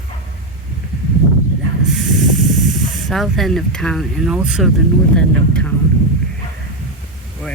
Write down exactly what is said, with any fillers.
the south end of town and also the north end of town.